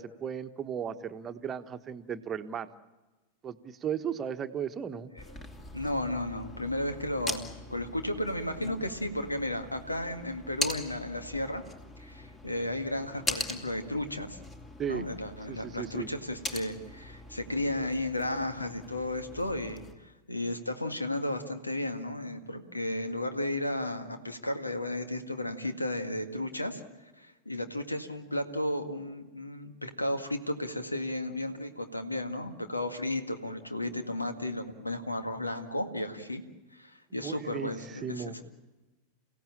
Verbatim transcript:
se pueden como hacer unas granjas en, dentro del mar. ¿Tú has visto eso? ¿Sabes algo de eso o no? No, no, no. Primera vez que lo, lo escucho, pero me imagino que sí, porque mira, acá en, en Perú, en la, en la sierra, eh, hay granjas, por ejemplo, de truchas. Sí, ¿no? la, la, sí, la, sí, las sí, truchas sí. Este, se crían ahí en granjas y todo esto, y, y está funcionando bastante bien, ¿no? Eh, porque en lugar de ir a, a pescar, te voy a decir esto, granjita de, de truchas, y la trucha es un plato, un, un pescado frito que se hace bien, bien rico también, ¿no? Un pescado frito con lechuguita y tomate, y lo acompañas con arroz blanco y ají, y es súper buenísimo.